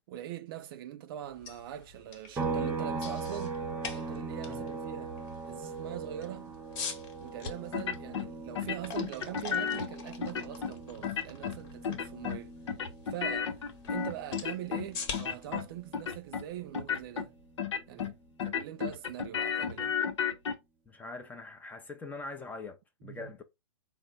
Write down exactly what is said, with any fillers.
ولقيت نفسك ان انت طبعا معكش الا الشنطه اللي انت لابسها اصلا، الشنطه اللي هي مثلا فيها ازازه ميه صغيره، وتقريبا مثلا يعني لو فيها اصلا، لو كان فيها اكل كان الاكل ده خلاص كان باظ، لان مثلا انت نزلت في الميه. فانت بقى هتعمل ايه او هتعرف تنقذ نفسك ازاي من موقف زي ده؟ يعني كمل انت بس السيناريو بقى هتعمل ايه. مش عارف، انا ح- حسيت ان انا عايز اعيط بجد.